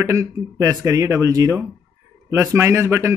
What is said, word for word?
button press करिए double zero, plus minus button